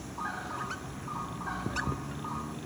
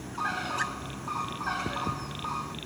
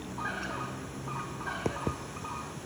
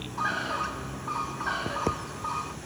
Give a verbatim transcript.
(no speech)